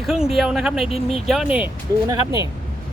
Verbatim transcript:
ครึ่งเดียวนะครับในดินมีเยอะนี่ดูนะครับนี่